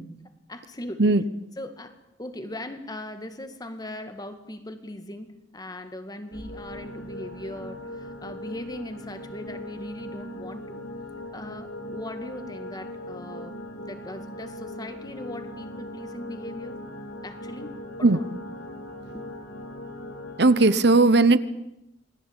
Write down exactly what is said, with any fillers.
Absolutely. Hmm. So, uh, okay, when uh, this is somewhere about people pleasing, and uh, when we are into behavior, uh, behaving in such way that we really don't want to, uh, what do you think that uh, that does does society reward people pleasing behavior actually or not? Okay, so when it